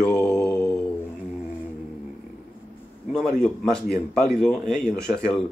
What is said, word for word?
Un amarillo más bien pálido, ¿eh? yéndose hacia el